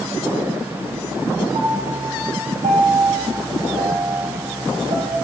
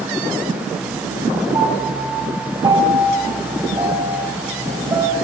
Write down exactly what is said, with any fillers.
(no speech)